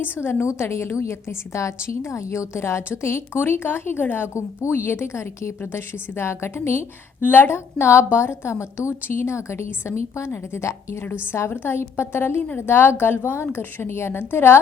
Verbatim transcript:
ನ್ನು ತಡೆಯಲು ಯತ್ನಿಸಿದ ಚೀನಾ ಯೋಧರ ಜೊತೆ ಕುರಿಗಾಹಿಗಳ ಗುಂಪು ಎದೆಗಾರಿಕೆ ಪ್ರದರ್ಶಿಸಿದ ಘಟನೆ ಲಡಾಖ್ನ ಭಾರತ ಮತ್ತು ಚೀನಾ ಗಡಿ ಸಮೀಪ ನಡೆದಿದೆ. ಎರಡು ಸಾವಿರದ ಇಪ್ಪತ್ತರಲ್ಲಿ ನಡೆದ ಗಲ್ವಾನ್ ಘರ್ಷಣೆಯ ನಂತರ